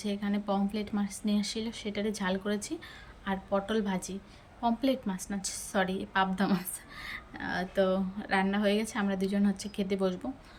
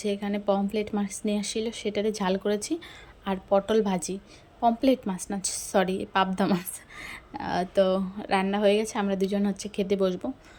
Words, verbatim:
এখানে পমফ্লেট মাছ নিয়ে আসছিল, সেটারে ঝাল করেছি আর পটল ভাজি। পমফ্লেট মাছ না, সরি পাবদা মাছ। তো রান্না হয়ে গেছে, আমরা দুজন হচ্ছে খেতে বসবো।